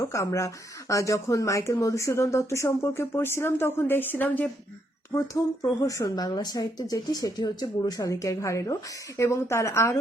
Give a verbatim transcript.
আমরা যখন মাইকেল মধুসূদন দত্ত সম্পর্কে পড়ছিলাম তখন দেখছিলাম যে প্রথম প্রহসন বাংলা সাহিত্যে যেটি সেটি হচ্ছে বুড়ো শালিকের ঘাড়েরও, এবং তার আরও